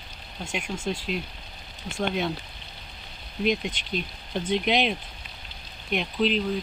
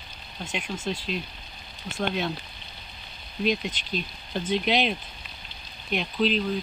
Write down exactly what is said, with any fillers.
во всяком случае у славян, веточки поджигают и окуривают